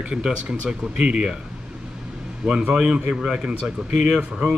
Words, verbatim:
American Desk Encyclopedia. One volume paperback encyclopedia for home